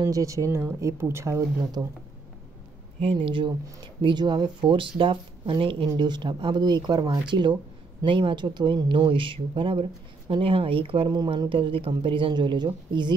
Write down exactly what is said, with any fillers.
જે છે ને એ પૂછાયો જ નહોતો હે ને. જો બીજું આવે ફોર્સ ડાફ અને ઇન્ડ્યુસ ડાફ. આ બધું એકવાર વાંચી લો, નહીં વાંચો તો એ નો ઇશ્યુ, બરાબર. અને હા, એકવાર હું માનું ત્યાં સુધી કમ્પેરિઝન જોઈ લેજો. ઇઝી